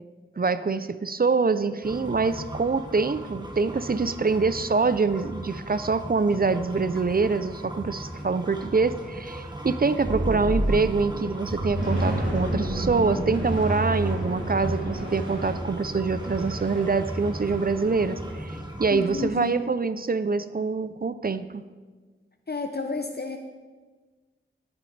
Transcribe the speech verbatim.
vai conhecer pessoas, enfim, mas com o tempo tenta se desprender só de, de ficar só com amizades brasileiras ou só com pessoas que falam português e tenta procurar um emprego em que você tenha contato com outras pessoas, tenta morar em alguma casa que você tenha contato com pessoas de outras nacionalidades que não sejam brasileiras. E aí você vai evoluindo seu inglês com, com o tempo. É, talvez é,